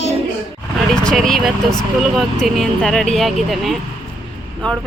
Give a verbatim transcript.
ನೋಡಿ ಚರಿ ಇವತ್ತು ಸ್ಕೂಲ್ಗೆ ಹೋಗ್ತೀನಿ ಅಂತ ರೆಡಿಯಾಗಿದ್ದಾನೆ. ನೋಡ್ಬೇಕು